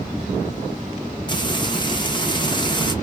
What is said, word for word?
(no speech)